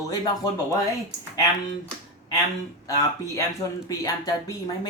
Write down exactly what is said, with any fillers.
เฮ้ยบางคนบอกว่าเฮ้ยแอมแอมอ่าปีแอมชนปีแอมจะบี้ไหมไม่